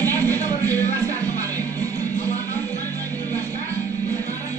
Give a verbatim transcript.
Kita baru dibebaskan kemarin. Awal-awal kita dibebaskan.